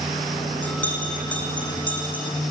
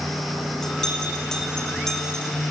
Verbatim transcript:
(no speech)